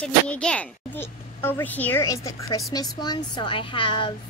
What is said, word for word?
Me again. The, over here is the Christmas one, so I have